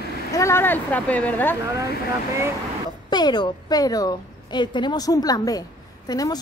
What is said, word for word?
Era la hora del frappé, ¿verdad? La hora del frappé. Pero, pero, eh, tenemos un plan B. Tenemos